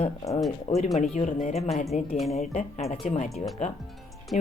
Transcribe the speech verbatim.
ഒരു മണിക്കൂർ നേരം മാരിനേറ്റ് ചെയ്യാനായിട്ട് അടച്ച് മാറ്റി വെക്കാം.